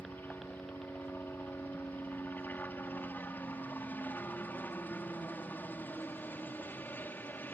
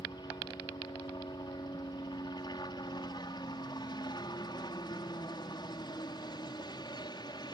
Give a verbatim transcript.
(no speech)